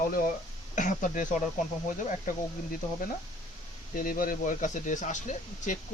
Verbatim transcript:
তাহলে আপনার dress order confirm হয়ে যাবে, একটা অগ্রিম দিতে হবে না। ডেলিভারি বয়ের কাছে ড্রেস আসলে চেক